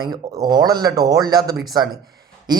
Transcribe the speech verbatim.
ഹോളല്ല കേട്ടോ, ഹോളില്ലാത്ത ബ്രിക്സാണ്. ഈ